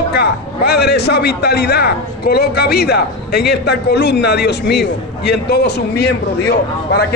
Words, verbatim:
Padre, esa vitalidad, coloca vida en esta columna, Dios mío, y en todos sus miembros, Dios, para que